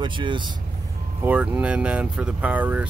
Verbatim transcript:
which is important, and then for the power rear